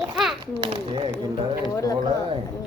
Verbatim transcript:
ค่ะนี่กินเลยโชว์เลย